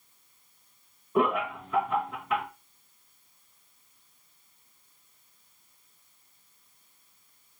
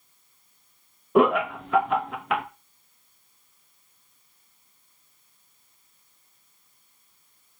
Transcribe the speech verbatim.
(no speech)